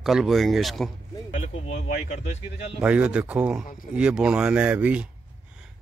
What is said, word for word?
कल बोएंगे इसको। कल को वाई कर दो इसकी तो चलो भाई। ये देखो ये बोना है अभी